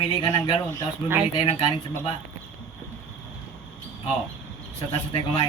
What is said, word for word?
Pili ka ng galon, tapos bumili tayo ng kanin sa baba. Oh, sa taas tayo kumain.